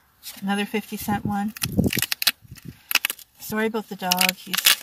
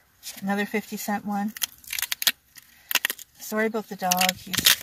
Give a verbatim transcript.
Another fifty cent one. Sorry about the dog. He's